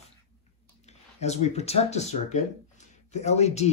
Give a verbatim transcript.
As we protect a circuit, the L E D